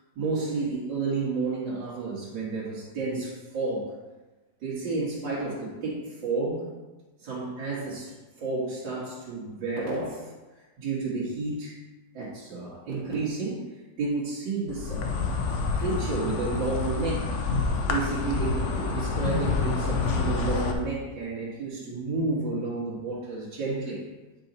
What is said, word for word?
mostly the early morning hours when there was dense fog. They say, in spite of the thick fog, some as this fog starts to wear off due to the heat that's uh, increasing, they would see this uh, creature with a long neck. Basically, they would describe it with some kind of long neck, and it used to move along the waters gently.